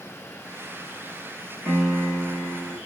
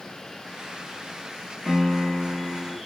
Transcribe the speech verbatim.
(no speech)